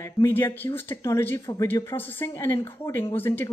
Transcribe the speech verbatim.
Media Q's technology for video processing and encoding was integrated